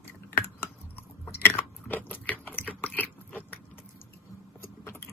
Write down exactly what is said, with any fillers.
(no speech)